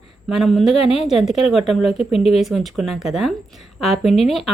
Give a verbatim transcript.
మనం ముందుగానే జంతికల గొట్టంలోకి పిండి వేసి ఉంచుకున్నాం కదా, ఆ పిండిని